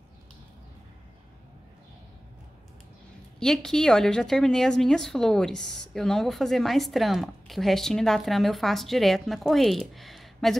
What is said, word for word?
E aqui, olha, eu já terminei as minhas flores. Eu não vou fazer mais trama, que o restinho da trama eu faço direto na correia. Mas